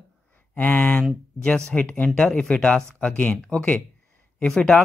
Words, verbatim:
and just hit enter if it asks again. Okay, if it asks